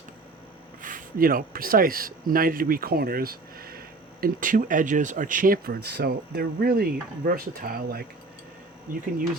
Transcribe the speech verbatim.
you know, precise ninety degree corners, and two edges are chamfered, so they're really versatile. Like, you can use